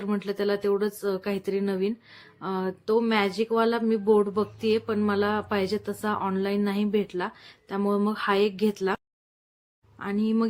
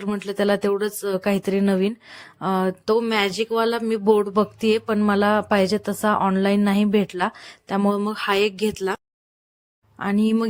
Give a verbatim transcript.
म्हटलं त्याला तेवढंच काहीतरी नवीन. तो मॅजिकवाला मी बोर्ड बघतीये पण मला पाहिजे तसा ऑनलाईन नाही भेटला, त्यामुळे मग हा एक घेतला. आणि मग